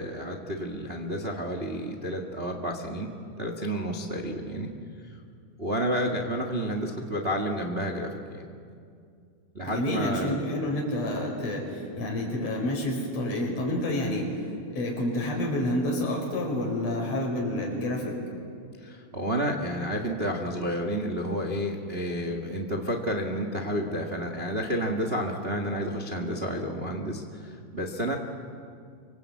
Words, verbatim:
قعدت في الهندسة حوالي تلات أو أربع سنين، تلات سنين ونص تقريبًا يعني، وأنا بقى ج وأنا في الهندسة كنت باتعلم جنبها جرافيك يعني، لحد جميل، أنا شايفه ما حلو إن أنت ت يعني تبقى ماشي في طريقين. طب أنت يعني آآ كنت حابب الهندسة أكتر والّا حابب ال الجرافيك؟ هو أنا يعني عارف أنت إحنا صغيرين اللي هو إيه، آآ أنت مفكّر إن أنت حابب ده، فأنا يعني داخل هندسة عن اقتناع إن أنا عايز أخش هندسة وعايز أبقى مهندس، بس أنا